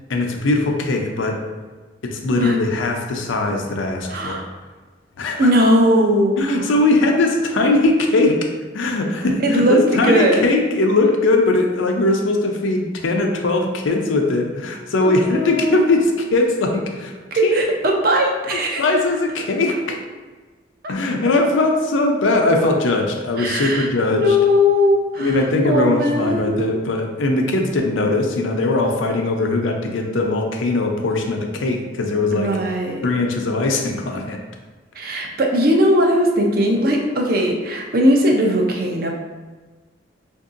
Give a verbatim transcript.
And it's a beautiful cake, but it's literally half the size that I asked for. No. So we had this tiny cake. It looked tiny good. Cake. It looked good, but it, like we were supposed to feed ten or twelve kids with it. So we had to give these kids like a bite, slices of cake. And I felt so bad. I felt judged. I was super judged. No. I mean, I think everyone was fine with it, but and the kids didn't notice. You know, they were all fighting over who got to get the volcano portion of the cake because there was like right. three inches of icing on it. But you know what I was thinking? Like, okay, when you said the volcano